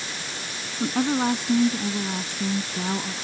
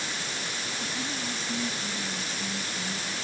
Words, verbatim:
From everlasting to everlasting, thou art